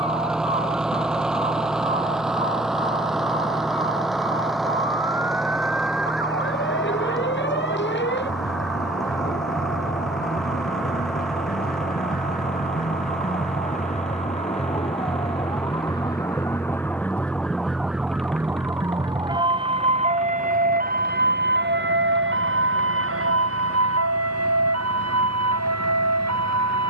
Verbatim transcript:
(no speech)